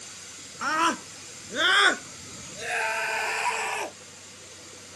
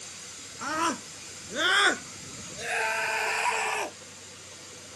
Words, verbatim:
Ah! Ah!